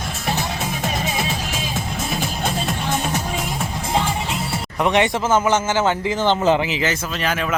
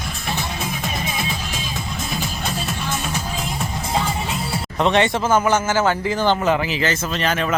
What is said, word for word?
അപ്പോൾ ഗൈസ്, അപ്പോൾ നമ്മൾ അങ്ങനെ വണ്ടിയിൽ നിന്ന് നമ്മൾ ഇറങ്ങി ഗൈസ്. അപ്പോൾ ഞാൻ ഇവിടെ